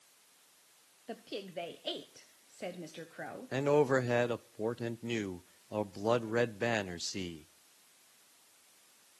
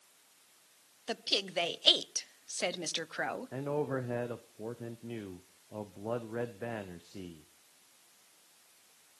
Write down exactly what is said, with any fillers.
"The pig they ate," said Mister Crow. "And overhead a portent new, our blood-red banner see."